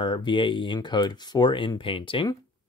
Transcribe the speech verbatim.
our V A E encode for inpainting.